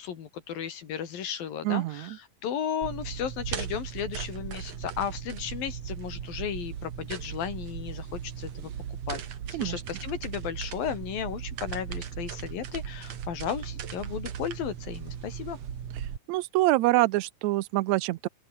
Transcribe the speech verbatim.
сумму, которую я себе разрешила, да, Мгм. то, ну, всё, значит, ждем следующего месяца. А в следующем месяце, может, уже и пропадет желание, и не захочется этого покупать. Слушай, Конечно. спасибо тебе большое. Мне очень понравились твои советы. Пожалуй, я буду пользоваться ими. Спасибо. Ну, здорово, рада, что смогла чем-то